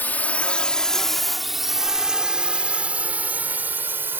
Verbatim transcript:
(no speech)